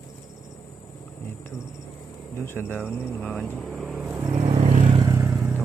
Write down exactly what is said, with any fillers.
Itu, itu sedaunnya mau anjing.